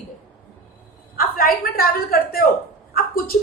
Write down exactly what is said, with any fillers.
आप फ्लाइट में ट्रैवल करते हो, आप कुछ